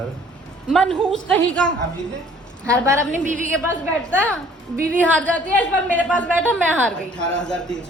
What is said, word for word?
मनहूस कहीं का। हर बार अपनी बीवी के पास बैठता, बीवी हार जाती है, इस बार मेरे पास बैठा, मैं हार गई। अठारह हजार तीन